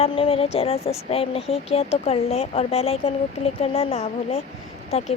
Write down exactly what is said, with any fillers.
आपने मेरा channel subscribe नहीं किया तो कर लें और बेल आइकन को क्लिक करना ना भूलें ताकि